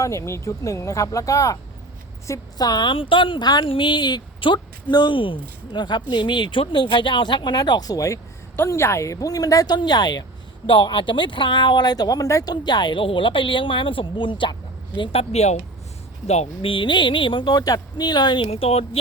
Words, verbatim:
เนี่ยมีชุดหนึ่งนะครับแล้วก็สิบสามต้นพันธุ์มีอีกชุดหนึ่งนะครับนี่มีอีกชุดหนึ่งใครจะเอาทักมานะดอกสวยต้นใหญ่พวกนี้มันได้ต้นใหญ่ดอกอาจจะไม่พราวอะไรแต่ว่ามันได้ต้นใหญ่โอ้โหแล้วไปเลี้ยงไม้มันสมบูรณ์จัดเลี้ยงแป๊บเดียวดอกดีนี่นี่มังโตจัดนี่เลยนี่มังโต